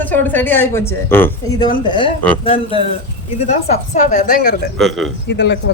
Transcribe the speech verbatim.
சோடு செடி ஆகி போச்சு. இது வந்து இதுதான் சப்சா விதைங்கிறது. இதுல